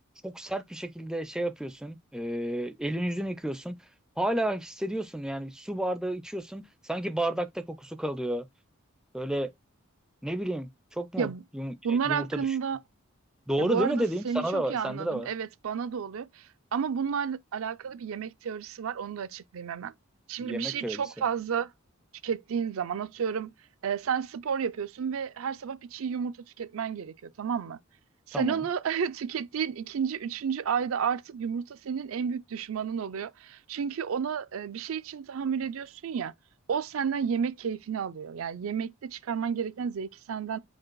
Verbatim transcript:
çok sert bir şekilde şey yapıyorsun. E, elini yüzünü yıkıyorsun. Hala hissediyorsun yani, su bardağı içiyorsun. Sanki bardakta kokusu kalıyor. Böyle, ne bileyim, çok Ya mu yum- bunlar yumurta düş. hakkında ya bu Doğru değil mi arada dediğim? seni Sana da çok var, iyi sende de anladım. var. Evet, bana da oluyor. Ama bununla al- alakalı bir yemek teorisi var. Onu da açıklayayım hemen. Şimdi bir Yemek şeyi çok teorisi. fazla tükettiğin zaman, atıyorum e, sen spor yapıyorsun ve her sabah bir çiğ yumurta tüketmen gerekiyor, tamam mı? Sen Tamam. onu tükettiğin ikinci, üçüncü ayda artık yumurta senin en büyük düşmanın oluyor. Çünkü ona e, bir şey için tahammül ediyorsun ya, o senden yemek keyfini alıyor. Yani yemekte çıkarman gereken zevki senden